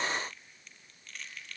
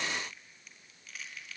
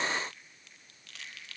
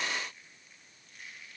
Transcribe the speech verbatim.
(no speech)